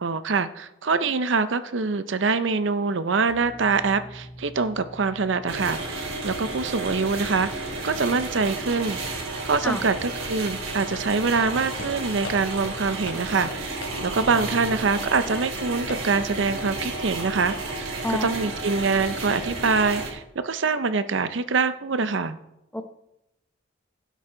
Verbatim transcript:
อ๋อค่ะข้อดีนะคะก็คือจะได้เมนูหรือว่าหน้าตาแอปที่ตรงกับความถนัดอะค่ะแล้วก็ผู้สูงอายุนะคะก็จะมั่นใจขึ้นข้อค่ะจำกัดก็คืออาจจะใช้เวลามากขึ้นในการรวมความเห็นนะคะแล้วก็บางท่านนะคะก็อาจจะไม่คุ้นกับการแสดงความคิดเห็นนะคะอ๋อก็ต้องมีทีมงานคอยอธิบายแล้วก็สร้างบรรยากาศให้กล้าพูดอะค่ะ